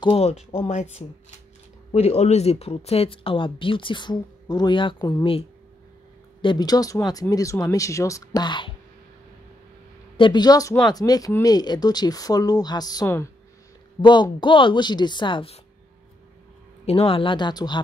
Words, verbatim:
God Almighty, where they always they protect our beautiful royal Queen May. They be just want to make this woman make she just die. They be just want to make May Edochie follow her son. But God, what she they serve, you know, allow that to happen.